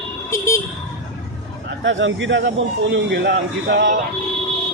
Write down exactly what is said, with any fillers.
आताच अंकिताचा पण फोन येऊन गेला. अंकिता